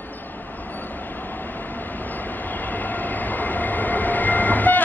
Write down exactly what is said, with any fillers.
(no speech)